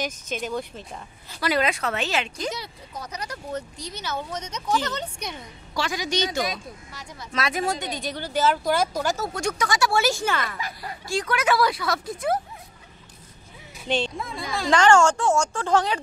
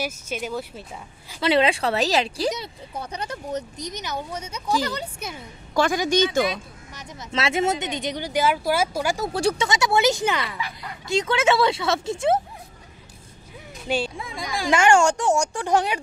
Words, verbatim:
এসছে দেবস্মিতা, মানে ওরা সবাই আর কি। কথাটা তো দিবি না, ওর মধ্যে কথা বলিস কেন? কথাটা দিই তো মাঝে মধ্যে দিই, যেগুলো দেওয়ার তোরা তোরা তো উপযুক্ত কথা বলিস না, কি করে দেবো সব কিছু? না না অত অত ঢঙের